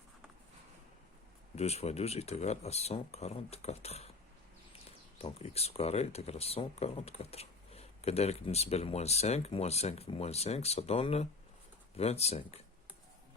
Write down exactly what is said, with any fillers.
douze fois douze est égal à cent quarante-quatre. Donc x au carré est égal à cent quarante-quatre. كذلك بالنسبة ل moins cinq, moins cinq, moins cinq, ça donne vingt-cinq.